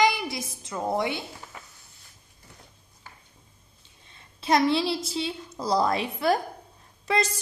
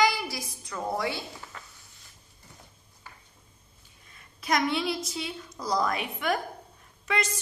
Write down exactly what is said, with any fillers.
destroy community life, pursue